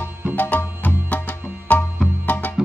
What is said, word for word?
(no speech)